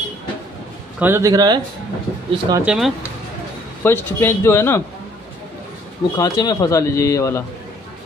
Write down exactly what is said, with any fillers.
खांचा दिख रहा है, इस खांचे में फर्स्ट पेंच जो है ना वो खांचे में फंसा लीजिए, ये वाला